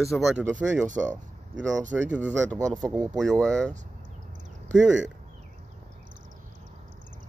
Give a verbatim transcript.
It's a right to defend yourself. You know what I'm saying? You can just let the motherfucker whoop on your ass. Period.